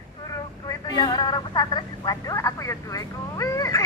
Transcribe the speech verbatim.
Guruku itu yang orang-orang pesantren. Waduh, aku ya duwe kuwi.